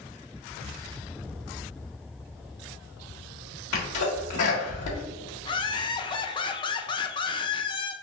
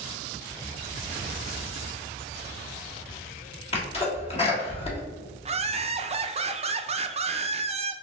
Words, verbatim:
(no speech)